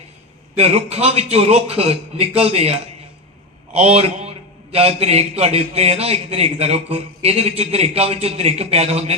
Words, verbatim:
ਤੇ ਰੁੱਖਾਂ ਵਿੱਚੋਂ ਰੁੱਖ ਨਿਕਲਦੇ ਆ ਔਰ ਦਰੇਕ ਤੁਹਾਡੇ ਉੱਤੇ ਹੈ ਨਾ, ਇੱਕ ਦਰੇਕ ਦਾ ਰੁੱਖ, ਇਹਦੇ ਵਿੱਚੋਂ ਦਰੇਕਾਂ ਵਿੱਚੋਂ ਦਰੇਕ ਪੈਦਾ ਹੁੰਦੇ